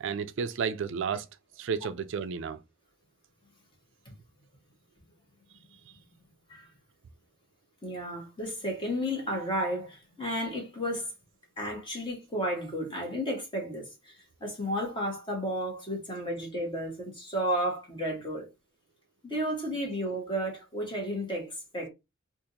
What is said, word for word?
and it feels like the last stretch of the journey now. Yeah, the second meal arrived and it was actually quite good. I didn't expect this. A small pasta box with some vegetables and soft bread roll. They also gave yogurt, which I didn't expect.